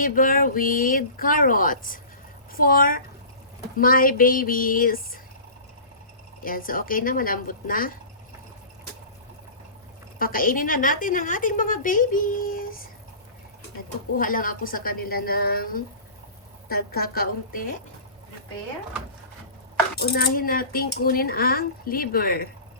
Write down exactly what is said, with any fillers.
liver with carrots for my babies. Yan, so okay na, malambot na. Pakainin na natin ang ating mga babies. At kukuha lang ako sa kanila ng tagkakaunti. Prepare. Unahin natin kunin ang liver.